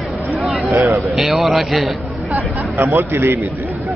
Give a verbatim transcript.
Eh, vabbè. È ora che... Ha molti limiti.